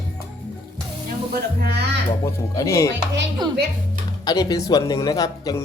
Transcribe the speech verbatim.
ยังบ่เบิดหรอกค่ะบอกว่าถูกอันนี้อันนี้เป็นส่วนหนึ่งนะครับยัง